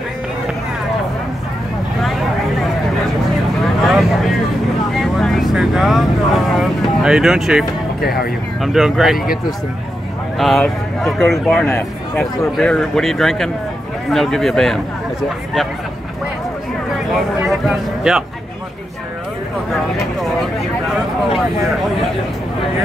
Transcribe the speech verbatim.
How you doing, Chief? Okay, how are you? I'm doing great. How do you get this thing? Uh, just go to the bar and ask. Ask for a beer. What are you drinking? And they'll give you a band. That's it? Yep. Yeah.